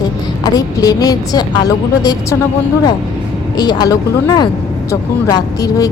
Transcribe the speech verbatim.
আর এই প্লেনের যে আলোগুলো দেখছো না বন্ধুরা, এই আলোগুলো না যখন রাত্রির হয়ে